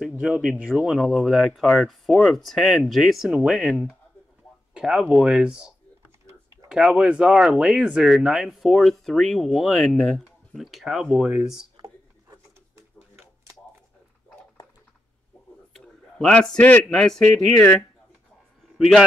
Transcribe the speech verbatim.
Big Joe be drooling all over that card. four of ten, Jason Witten. Cowboys. Cowboys are laser, nine four three one. The Cowboys. Last hit. Nice hit here. We got